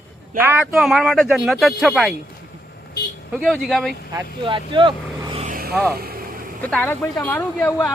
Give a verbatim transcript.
આ તો અમારા માટે જન્નત જ છે ભાઈ. શું કેવું જીગાભાઈ? સાચું સાચું. હા તો તારકભાઈ તમારું કેવું?